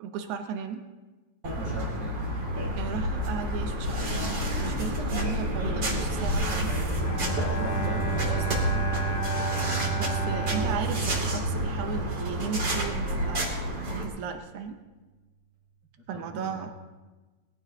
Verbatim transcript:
ما كنتش بعرف انام. مش عارف يعني راح قعد ليش مش عارف مش فاكر كان عندها بعيدة نص ساعة بس انت عارف الشخص بيحاول يلم كل his life فاهم، فالموضوع